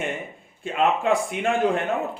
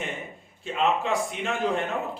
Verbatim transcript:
कि आपका सीना जो है ना वो